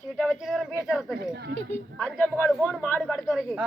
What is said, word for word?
கிட்ட வச்சிருக்கிற பேசுறதுக்கு அஞ்சு முக்கால் போன் மாடு கடத்து வரைக்கும்